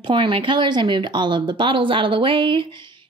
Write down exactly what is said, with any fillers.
pouring my colors, I moved all of the bottles out of the way.